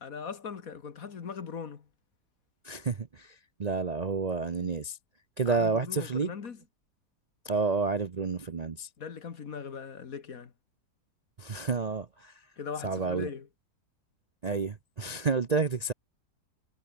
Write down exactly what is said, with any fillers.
انا اصلا ك- كنت حاطط في دماغي برونو. لا لا، هو نونيز. عارف كده واحد برونو صفر ليك. فرنانديز؟ اه اه، عارف برونو فرنانديز. ده اللي كان في دماغي بقى ليك يعني. اه. كده واحد صعب صفر قوي. ليا. ايوه. قلت لك تكسب.